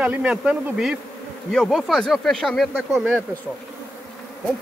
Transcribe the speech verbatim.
alimentando do bife. E eu vou fazer o fechamento da colmeia, pessoal.